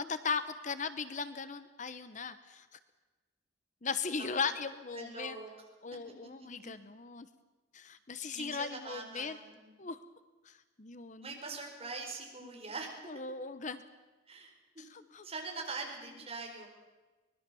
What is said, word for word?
Matatakot ka na biglang gano'n, ayun na. Nasira yung moment. Hello. Oo, may gano'n. Nasisira Minsan yung moment. naman Yun. may pa-surprise si kuya. Oo, gan Sana naka-ano din siya yung